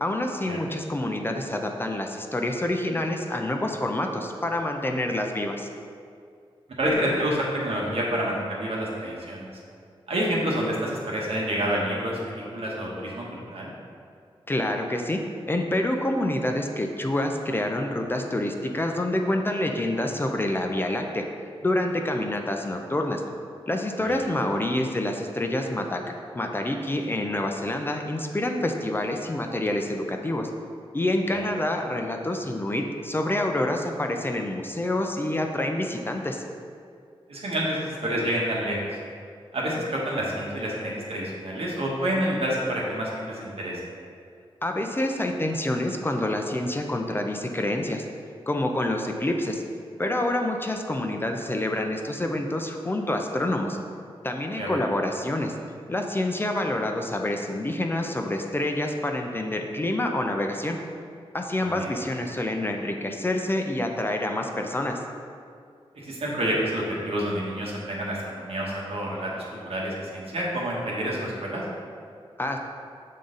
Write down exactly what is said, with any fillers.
Aún así, muchas comunidades adaptan las historias originales a nuevos formatos para mantenerlas vivas. Me parece creativo usar tecnología para mantener vivas las tradiciones. ¿Hay ejemplos donde estas historias hayan llegado a libros, películas o turismo cultural? Claro que sí. En Perú, comunidades quechuas crearon rutas turísticas donde cuentan leyendas sobre la Vía Láctea durante caminatas nocturnas. Las historias Vale. maoríes de las estrellas Mataka, Matariki en Nueva Zelanda inspiran festivales y materiales educativos. Y en Canadá, relatos inuit sobre auroras aparecen en museos y atraen visitantes. Es genial que esas historias lleguen tan lejos. A veces cortan la ciencia y las creencias tradicionales o pueden ayudarse para que más gente se interese. A veces hay tensiones cuando la ciencia contradice creencias, como con los eclipses, pero ahora muchas comunidades celebran estos eventos junto a astrónomos. También hay Ya veo. colaboraciones. La ciencia ha valorado saberes indígenas sobre estrellas para entender clima o navegación. Así ambas Ah, visiones suelen enriquecerse y atraer a más personas. ¿existen proyectos educativos donde niños aprendan astronomía usando relatos culturales y ciencia, como en talleres o escuelas?